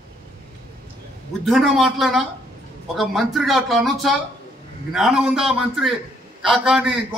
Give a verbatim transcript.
బుద్ధున్న మాటలనా? ఒక మంత్రిగా అట్లా అనొచ్చా? జ్ఞానం ఉందా మంత్రి కాకాని